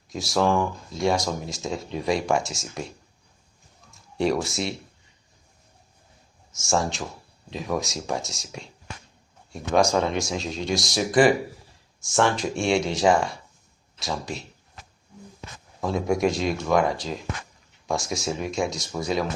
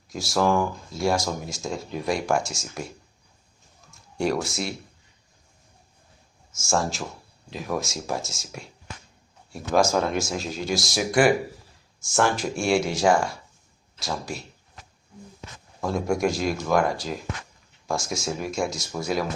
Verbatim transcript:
qui sont liés à son ministère lui veuillent participer. Et aussi, Sancho devait aussi participer. Et gloire soit rendue Saint Jésus de ce que Sancho y est déjà trempé. On ne peut que dire gloire à Dieu, parce que c'est lui qui a disposé les moyens.